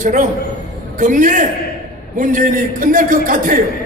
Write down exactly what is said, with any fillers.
처럼 금리에 문재인이 끝낼 것 같아요.